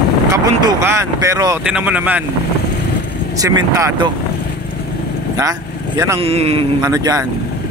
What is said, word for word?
kabundukan, pero tinan mo naman, sementado. Ha? Yan ang ano dyan.